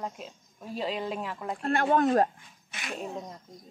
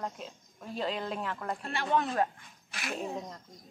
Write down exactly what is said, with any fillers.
Lagi, oh iya eling aku lagi. Anak wong juga. Lagi eling aku.